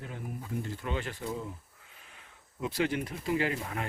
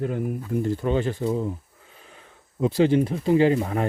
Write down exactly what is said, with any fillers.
그런 분들이 돌아가셔서 없어진 활동자리 많아요.